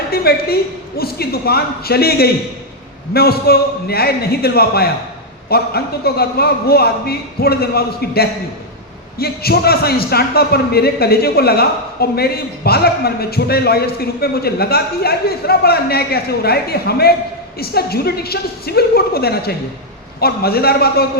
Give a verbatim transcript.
Ultimately उसकी दुकान चली गई, मैं उसको न्याय नहीं दिलवा पाया और अंततोगत्वा वो आदमी थोड़े दिन बाद उसकी डेथ भी हुई। ये एक छोटा सा इंस्टेंट था पर मेरे कलेजे को लगा और मेरी बालक मन में छोटे लॉयर्स के रूप में मुझे लगा कि यार ये इतना बड़ा अन्याय कैसे हो रहा है कि हमें इसका ज्यूरिडिक्शन सिविल कोर्ट को देना चाहिए। और मजेदार बात हो तो